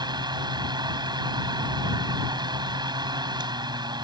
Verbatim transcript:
(no speech)